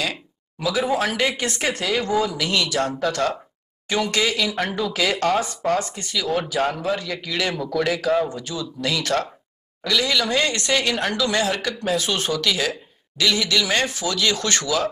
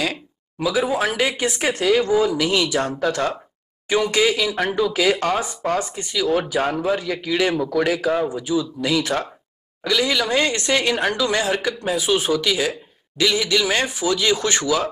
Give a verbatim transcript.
हैं, मगर वो अंडे किसके थे वो नहीं जानता था, क्योंकि इन अंडों के आसपास किसी और जानवर या कीड़े मकोड़े का वजूद नहीं था। अगले ही लम्हे इसे इन अंडों में हरकत महसूस होती है। दिल ही दिल में फौजी खुश हुआ।